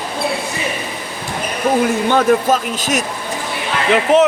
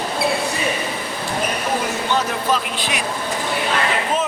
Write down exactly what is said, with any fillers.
Holy motherfucking shit! You're poor!